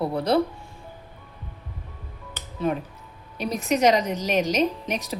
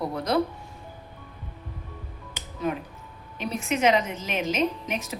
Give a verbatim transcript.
ಹೋಗ್ಬೋದು ನೋಡಿ. ಈ ಮಿಕ್ಸಿ ಜಾರಲ್ಲಿ ಇಲ್ಲೇ ಇರಲಿ. ನೆಕ್ಸ್ಟ್